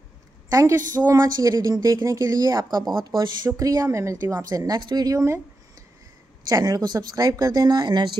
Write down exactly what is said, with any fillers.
Thank you so much ये reading देखने के लिए, आपका बहुत बहुत शुक्रिया। मैं मिलती हूँ आपसे नेक्स्ट वीडियो में। चैनल को सब्सक्राइब कर देना। एनर्जी